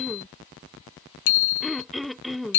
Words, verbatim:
Mm.